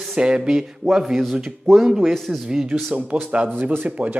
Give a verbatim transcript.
recebe o aviso de quando esses vídeos são postados e você pode